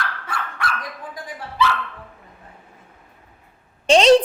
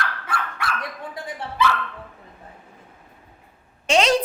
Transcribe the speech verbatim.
এই